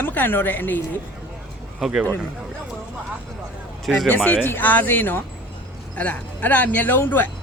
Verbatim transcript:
I'm kind of any. Okay, what? Choose the money. Ara, ara, me alone do it.